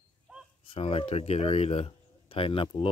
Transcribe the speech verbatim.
Sound like they're getting ready to tighten up a little.